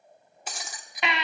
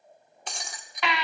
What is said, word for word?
(no speech)